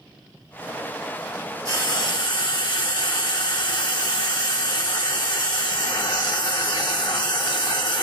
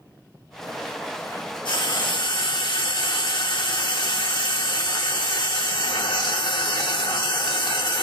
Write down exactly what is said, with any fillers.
(no speech)